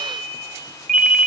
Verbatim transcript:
(no speech)